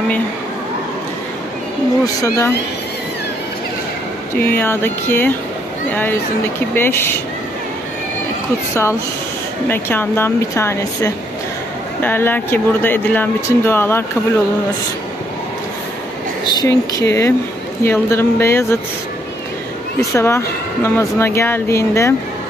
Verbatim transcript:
Bursa'da dünyadaki, yeryüzündeki beş kutsal mekandan bir tanesi. Derler ki burada edilen bütün dualar kabul olunur. Çünkü Yıldırım Beyazıt bir sabah namazına geldiğinde